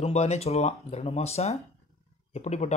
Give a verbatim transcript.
திரும்பனே சொல்லலாம் இந்த ரெண்டு மாதம் எப்படிப்பட்ட